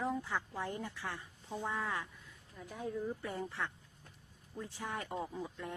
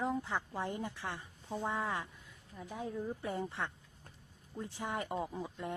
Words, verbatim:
ร่องผักไว้นะคะเพราะว่าได้รื้อแปลงผักกุ้ยช่ายออกหมดแล้ว